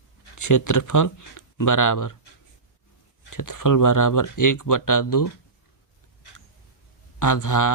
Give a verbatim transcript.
क्षेत्रफल बराबर क्षेत्रफल बराबर एक बटा दो आधार